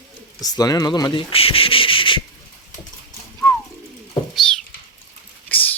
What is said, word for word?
Islanıyorsun oğlum hadi. Kış, kış, kış.